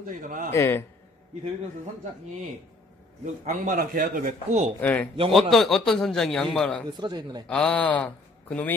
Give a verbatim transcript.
선장이잖아. 예. 이 데뷔전선 선장이 악마랑 계약을 맺고. 예. 어떤 어떤 선장이 악마랑? 쓰러져 있는 애. 아, 그놈이.